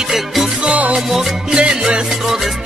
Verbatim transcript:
Somos de nuestro destino.